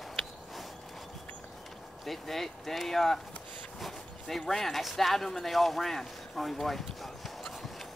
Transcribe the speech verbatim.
They, they, they, uh, they ran. I stabbed them and they all ran. Oh boy.